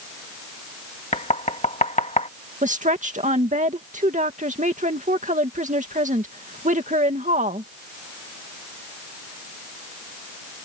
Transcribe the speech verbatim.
Was stretched on bed, two doctors, matron, four colored prisoners present, Whitaker and Hall.